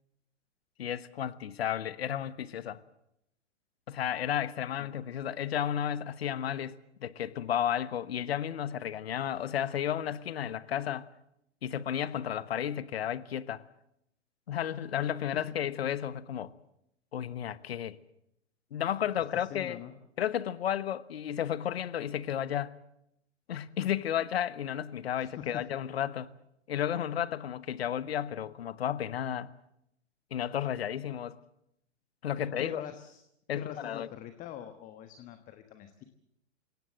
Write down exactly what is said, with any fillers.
Sí, es cuantizable. Era muy viciosa. O sea, era extremadamente juiciosa. Ella una vez hacía males de que tumbaba algo y ella misma se regañaba. O sea, se iba a una esquina de la casa y se ponía contra la pared y se quedaba ahí quieta. O sea, la, la primera vez que hizo eso fue como, uy, nea, ¿qué? No me acuerdo, creo Sí, que, ¿no? creo que tumbó algo y se fue corriendo y se quedó allá. Y se quedó allá y no nos miraba y se quedó allá un rato. Y luego en un rato como que ya volvía, pero como toda penada y nosotros rayadísimos. Lo que te ¿Qué digo, ras, qué es raza es la paranoico. perrita o, o es una perrita mestiza?